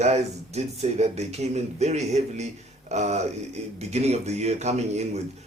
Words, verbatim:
Guys did say that they came in very heavily uh, beginning of the year, coming in with